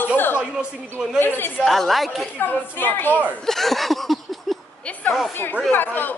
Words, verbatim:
Your car, you don't see me doing nothing to y'all. I like it. It's something serious. It's something serious.